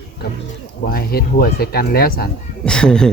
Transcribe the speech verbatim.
กับบ่ให้เฮ็ดหัวใส่กันแล้วสั่น